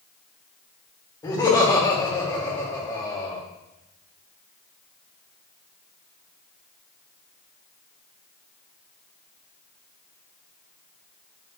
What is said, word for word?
(no speech)